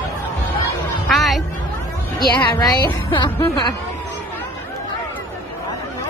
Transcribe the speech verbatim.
Hi. Yeah, right?